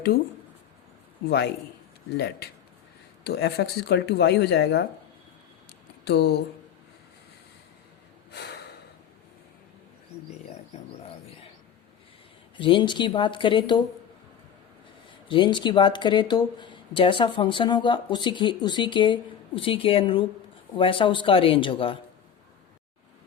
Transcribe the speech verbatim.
To Y late, तो F x equal to Y हो जाएगा। तो क्या बड़ा आ गया। रेंज की बात करें तो रेंज की बात करें तो जैसा फंक्शन होगा उसी के उसी के उसी के अनुरूप वैसा उसका रेंज होगा।